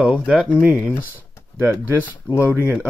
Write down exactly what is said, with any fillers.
So that means that disk loading and